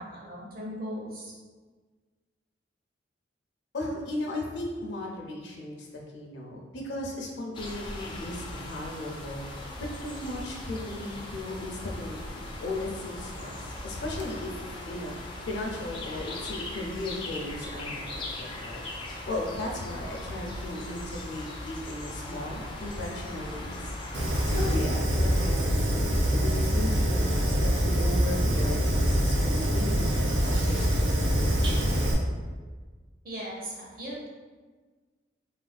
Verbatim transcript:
long term goals? Well, you know, I think moderation is the key, no? Because spontaneity is valuable, but too much could lead to instability or let's say stress, especially if, you know, financial or let's say career goals are unaffected, right? Well, that's why I try to integrate eating in small, intentional ways. So yeah, definitely. And I think that the longer the spontaneity shapes the future. Yes, have you?